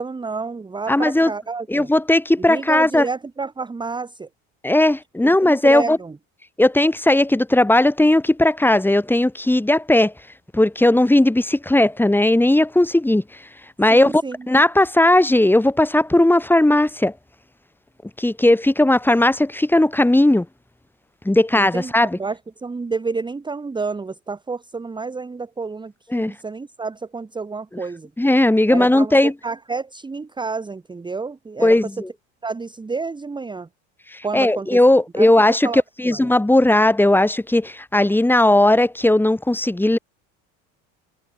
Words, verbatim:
não, vá Ah, para mas eu, eu casa. vou ter que ir para Liga casa. direto para a farmácia. É, não, Eles mas é, eu vou, entregam. eu tenho que sair aqui do trabalho, eu tenho que ir para casa, eu tenho que ir de a pé, porque eu não vim de bicicleta, né? E nem ia conseguir. Mas eu Sim, vou, sim. na passagem, eu vou passar por uma farmácia, que, que fica uma farmácia que fica no caminho de casa, Entendi. sabe? Eu acho que você não deveria nem estar andando. Você está forçando mais ainda a coluna que É, você nem sabe se aconteceu alguma coisa. é, amiga, Era mas para não você tenho. estar quietinha em casa, entendeu? Era para Pois você ter feito isso desde manhã, quando é, aconteceu. eu, Não é eu para você acho que eu falar fiz agora. uma burrada. Eu acho que ali na hora que eu não consegui